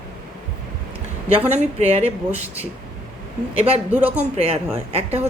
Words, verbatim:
যখন আমি প্রেয়ারে বসছি, এবার দু রকম প্রেয়ার হয়। একটা